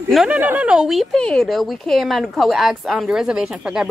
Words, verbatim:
No, no, no, no, no. We paid. We came and because we asked um the reservation for Gabriel.